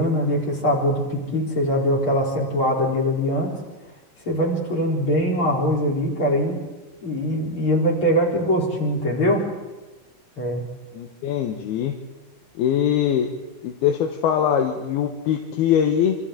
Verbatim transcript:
ali aquele sabor do piqui, que você já deu aquela acentuada nele ali antes. Você vai misturando bem o arroz ali, cara, e, e, e ele vai pegar aquele gostinho, entendeu? É. Entendi. E, e deixa eu te falar, e o piqui aí,